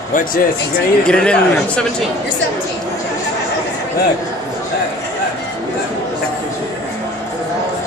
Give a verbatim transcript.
What's this? You gotta eat it. Get it in. I'm seventeen. You're seventeen. Look.